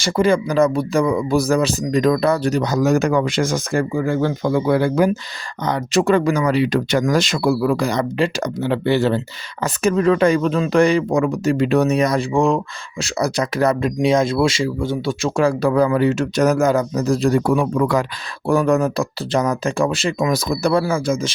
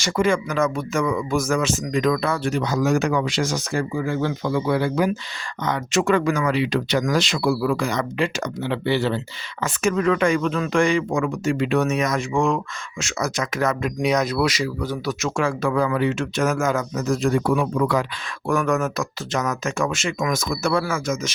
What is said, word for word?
আশা করি আপনারা বুঝতে বুঝতে পারছেন ভিডিওটা। যদি ভালো লাগে থাকে অবশ্যই সাবস্ক্রাইব করে রাখবেন, ফলো করে রাখবেন, আর চোখ রাখবেন আমার ইউটিউব চ্যানেলে, সকল প্রকার আপডেট আপনারা পেয়ে যাবেন। আজকের ভিডিওটা এই পর্যন্তই, পরবর্তী ভিডিও নিয়ে আসবো, চাকরির আপডেট নিয়ে আসবো, সেই পর্যন্ত চোখ রাখতে হবে আমার ইউটিউব চ্যানেলে। আর আপনাদের যদি কোনো প্রকার কোনো ধরনের তথ্য জানার থাকে অবশ্যই কমেন্টস করতে পারেন। আর যাদের